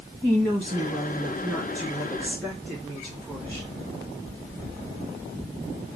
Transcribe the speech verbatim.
He knows me well enough not to have expected me to push.